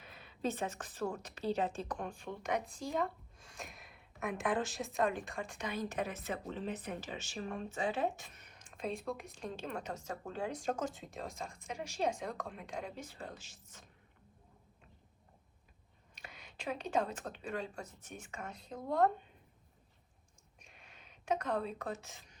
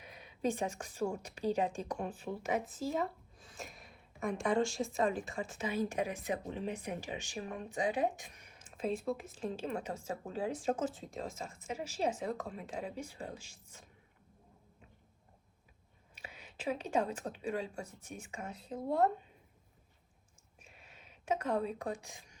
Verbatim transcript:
ვისაც გსურთ პირადი კონსულტაცია, ან ტაროს შესწავლით ხართ დაინტერესებული მესენჯერში მომწერეთ. Facebook-ის ლინკი მოთავსებული არის როგორც ვიდეოს აღწერაში, ასევე კომენტარების ველშიც. ჩვენ კი დავიწყოთ პირველი პოზიციის განხილვა და გავიგოთ